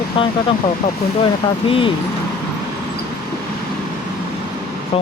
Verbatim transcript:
ทุกท่านก็ต้องขอขอบคุณด้วยนะครับที่